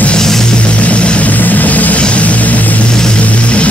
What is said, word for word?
(no speech)